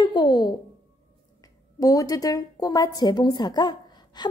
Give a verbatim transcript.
아이고! 모두들 꼬마 재봉사가